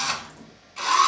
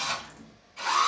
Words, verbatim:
(no speech)